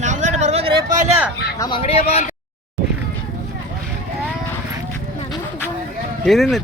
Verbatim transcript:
ನಮ್ಗಡೆ ಬರ್ಬೇಕು ರೇಪ ಅಲ್ಲ ನಮ್ಮ ಅಂಗಡಿಗೆ ಬಾ ಅಂತ ಏನೇನು